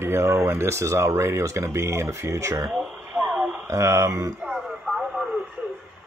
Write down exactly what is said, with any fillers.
radio, and this is how radio is going to be in the future. Um,